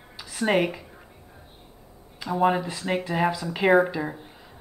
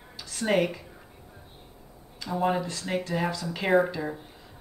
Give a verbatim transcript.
snake. I wanted the snake to have some character.